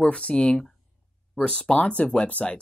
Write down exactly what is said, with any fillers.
we're seeing responsive websites